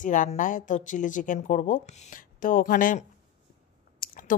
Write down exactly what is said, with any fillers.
রান্নায়, তো chilli chicken করব। তো ওখানে তো